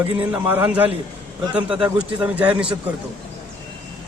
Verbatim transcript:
भगिनींना मारहाण झाली, प्रथमतः त्या गोष्टीचा आम्ही जाहीर निषेध करतो.